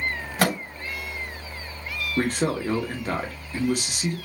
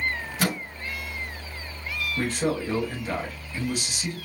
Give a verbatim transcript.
Rachel fell ill and died, and was succeeded